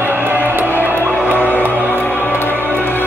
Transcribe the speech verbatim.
(no speech)